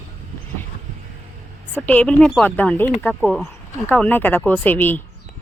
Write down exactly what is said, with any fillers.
So table మీద పోద్దామండి, ఇంకా కో ఇంకా ఉన్నాయి కదా కోసేవి.